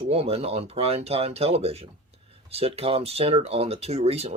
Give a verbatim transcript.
woman on primetime television. Sitcom centered on the two recently